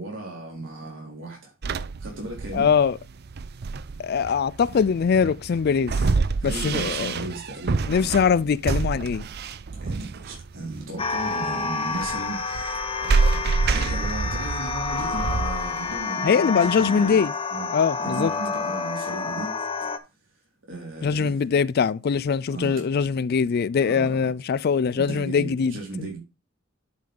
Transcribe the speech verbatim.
ورا مع واحده، خدت بالك هي اه اعتقد ان هي روكسين بيريز، بس نفسي اعرف بيتكلموا عن ايه. هي اللي بقى الجادجمنت داي. اه بالظبط، جادجمنت داي بتاعهم كل شويه نشوف جادجمنت داي، انا مش عارف اقولها، جادجمنت داي جديد.